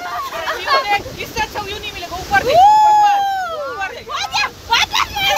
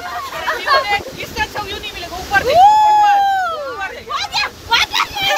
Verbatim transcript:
इससे अच्छा यूं नहीं मिलेगा ऊपर